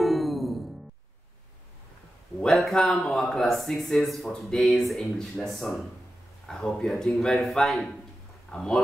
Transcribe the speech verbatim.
Welcome our class sixes for today's English lesson. I hope you are doing very fine. I'm all